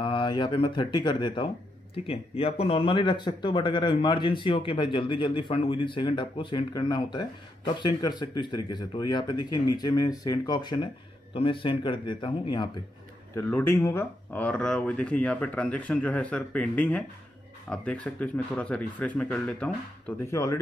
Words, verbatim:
यहाँ पे मैं थर्टी कर देता हूँ, ठीक है। ये आपको नॉर्मली रख सकते हो, बट अगर इमरजेंसी हो कि भाई जल्दी जल्दी फंड विद इन सेकंड आपको सेंड करना होता है तो आप सेंड कर सकते हो इस तरीके से। तो यहाँ पे देखिए नीचे में सेंड का ऑप्शन है, तो मैं सेंड कर देता हूँ यहाँ पे, तो लोडिंग होगा। और वो देखिए यहाँ पे ट्रांजेक्शन जो है सर पेंडिंग है, आप देख सकते हो। इसमें थोड़ा सा रिफ्रेश में कर लेता हूँ, तो देखिए ऑलरेडी